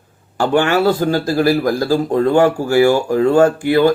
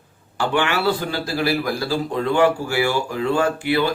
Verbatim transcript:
അബ്ആദ് സുന്നത്തുകളിൽ വല്ലതും ഒഴിവാക്കുകയോ ഒഴിവാക്കിയോ